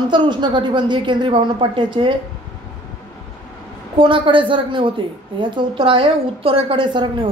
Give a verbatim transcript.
आंतर उष्णकटिबंधीय केंद्रीय भावना पट्ट्याचे कोणाकडे सरकणे होते? याचं उत्तर आहे उत्तरेकडे सरकणे होते.